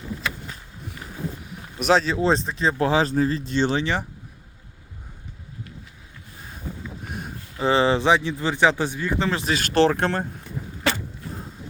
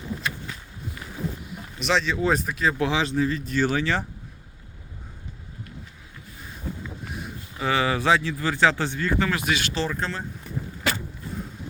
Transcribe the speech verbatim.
Ззаді ось таке багажне відділення. Задні дверцята з вікнами, зі шторками.